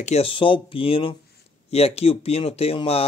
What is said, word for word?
Aqui é só o pino, e aqui o pino tem uma